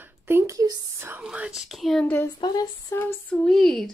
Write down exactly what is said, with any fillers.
Thank you so much, Candace. That is so sweet.